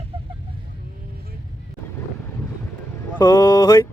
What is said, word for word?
Hoy!